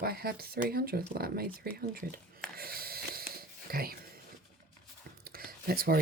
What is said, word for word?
But I had three hundred. Well, that made three hundred. Okay. Let's worry.